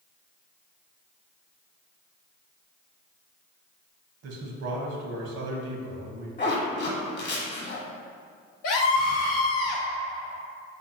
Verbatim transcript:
This has brought us to our southern depot. We